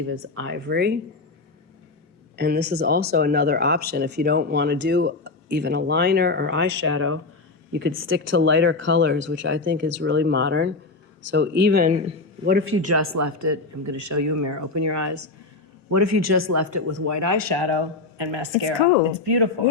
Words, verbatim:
is ivory. And this is also another option. If you don't want to do even a liner or eyeshadow, you could stick to lighter colors, which I think is really modern. So even, what if you just left it, I'm going to show you a mirror, open your eyes. What if you just left it with white eyeshadow and mascara? It's cool. It's beautiful.